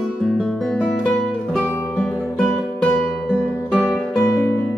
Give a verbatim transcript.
(no speech)